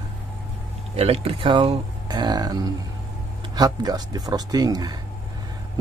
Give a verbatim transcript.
electrical and hot gas defrosting.